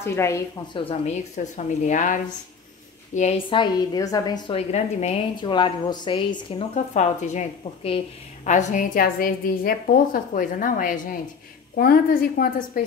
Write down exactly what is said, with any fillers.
Compartilha aí com seus amigos, seus familiares. E é isso aí, Deus abençoe grandemente o lar de vocês, que nunca falte, gente, porque a gente às vezes diz, é pouca coisa, não é, gente. Quantas e quantas pessoas